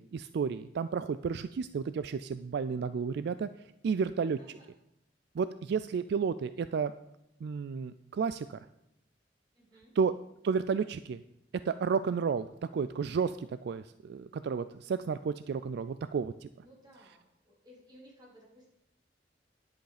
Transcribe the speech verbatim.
истории там проходят парашютисты, вот эти вообще все больные на голову ребята, и вертолетчики. Вот если пилоты – это м, классика, то, то вертолетчики – это рок-н-ролл, такой, такой жесткий такой, который вот секс, наркотики, рок-н-ролл, вот такого вот типа.